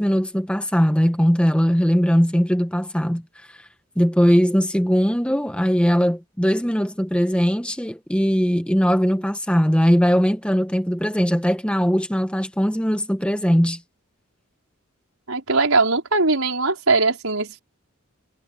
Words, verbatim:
minutos no passado, aí conta ela relembrando sempre do passado. Depois, no segundo, aí ela dois minutos no presente e, e nove no passado. Aí vai aumentando o tempo do presente, até que na última ela tá, tipo, onze minutos no presente. Ai, que legal. Nunca vi nenhuma série assim nesse